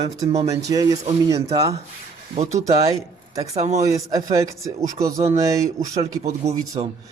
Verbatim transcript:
W tym momencie jest ominięta, bo tutaj tak samo jest efekt uszkodzonej uszczelki pod głowicą.